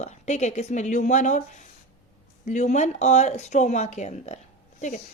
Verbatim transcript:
ठीक है, किसमें ल्यूमन और ल्यूमन और स्ट्रोमा के अंदर, ठीक है।